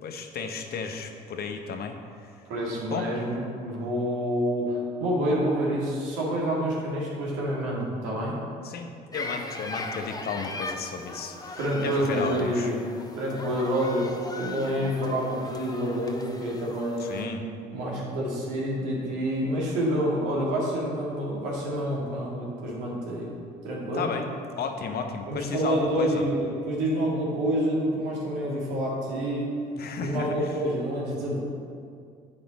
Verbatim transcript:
Pois, tens, tens por aí também. Por isso Bom, mesmo, vou, vou ver, vou ver isso. Só vejo alguns canis que depois também mando, está bem? sim, eu mando, eu mando, eu digo-te alguma coisa sobre isso. Eu vou ver alguns. Durante o episódio, eu também falar contigo, eu fiquei também Sim, mais esclarecido aqui. Mas foi bom, olha, vai ser, vai ser mesmo bom, eu depois mantei. Tranquilo. está bem, ótimo, ótimo. Depois diz alguma coisa. Depois diz-me alguma coisa, nunca mais também ouvi falar de ti. Diz-me alguma coisa, não é de dizer.